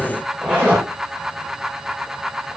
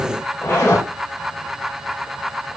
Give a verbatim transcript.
(no speech)